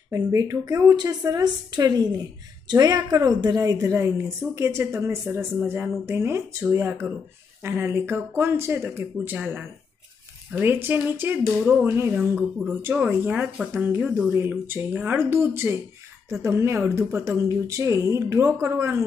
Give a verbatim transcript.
પણ બેઠું કેવું છે સરસ ઠરીને, જોયા કરો ધરાઈ ધરાઈને. શું કહે છે? તમે સરસ મજાનું તેને જોયા કરો. આના લેખક કોણ છે? તો કે પૂજાલાલ. હવે છે નીચે દોરો અને રંગ પૂરો. જો અહીંયા પતંગિયું દોરેલું છે, અહીંયા અડધું છે, તો તમને અડધું પતંગિયું છે એ ડ્રો કરવાનું